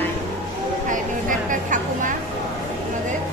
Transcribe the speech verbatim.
একটা ঠাকুমা আমাদের